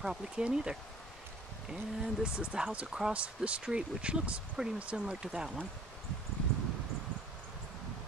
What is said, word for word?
probably can't either. And this is the house across the street, which looks pretty similar to that one.